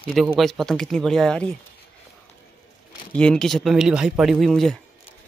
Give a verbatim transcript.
ये देखो गाइस पतंग कितनी बढ़िया आ रही है। ये इनकी छत पे मिली भाई, पड़ी हुई मुझे।